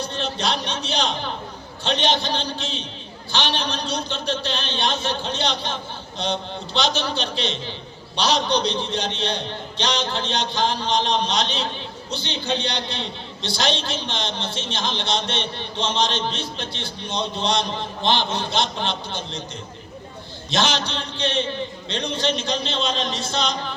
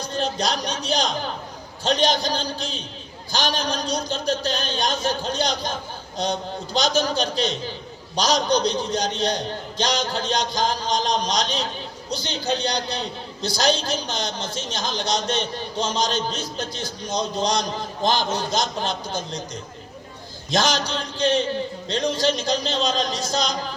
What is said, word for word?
सिर्फ ध्यान नहीं दिया, खड़िया खनन की खाने मंजूर कर देते हैं, यहाँ से खड़िया उत्पादन करके बाहर को भेजी जा रही है। क्या खड़िया खान वाला मालिक उसी खड़िया की पिसाई की मशीन यहाँ लगा दे तो हमारे बीस पच्चीस नौजवान वहाँ रोजगार प्राप्त कर लेते। यहाँ चीड़ के पेड़ों से निकलने वाला लीसा